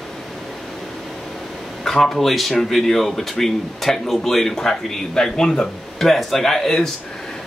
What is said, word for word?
compilation video between Technoblade and Crackity. Like one of the best. Like I is